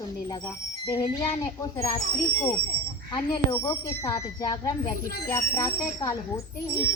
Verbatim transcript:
सुनने लगा। बहेलिया ने उस रात्रि को अन्य लोगों के साथ जागरण व्यतीत किया। प्रातः काल होते ही